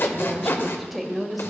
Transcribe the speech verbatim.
Take notice